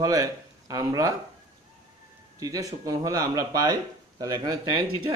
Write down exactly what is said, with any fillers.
হলে আমরা থিটা সূক্ষ্ম হলে আমরা পাই তাহলে এখানে tan থিটা